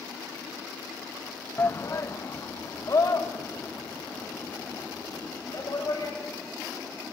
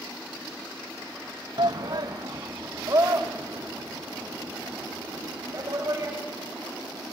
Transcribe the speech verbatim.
(no speech)